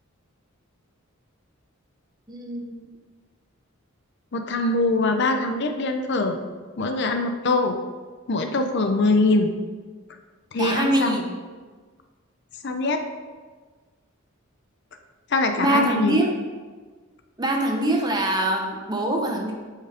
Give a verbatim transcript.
Một thằng mù và ba thằng điếc đi ăn phở, mỗi người ăn một tô, mỗi tô phở mười nghìn. Thế ăn sao? Sao biết? Sao lại chả ba thằng điếc? Ba thằng điếc là bố và thằng